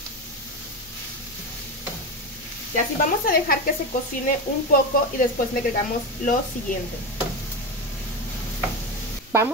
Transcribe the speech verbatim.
Y así vamos a dejar que se cocine un poco y después le agregamos lo siguiente.